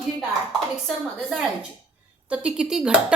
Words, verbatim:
ही डाळ मिक्सरमध्ये दळायची. तर ती किती घट्ट